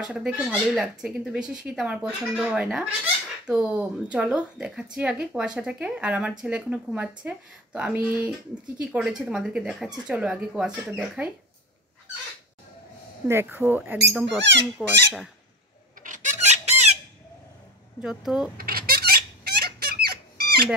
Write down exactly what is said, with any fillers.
বাসাটা দেখে ভালোই লাগছে, কিন্তু বেশি শীত আমার পছন্দ হয় না। তো চলো দেখাচ্ছি আগে কুয়াশাটাকে। আর আমার ছেলে এখনো ঘুমাচ্ছে, তো আমি কি কি করেছি তোমাদেরকে দেখাচ্ছি। চলো আগে কুয়াশাটা দেখাই। দেখো একদম প্রথম কুয়াশা, যত